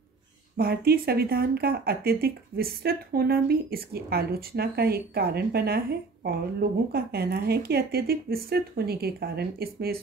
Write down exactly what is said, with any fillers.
भारतीय संविधान का अत्यधिक विस्तृत होना भी इसकी आलोचना का एक कारण बना है और लोगों का कहना है कि अत्यधिक विस्तृत होने के कारण इसमें